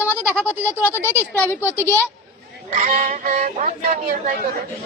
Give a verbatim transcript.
তোমাদের দেখা করতে যা তোরা তো দেখিস প্রাইভেট করতে গিয়ে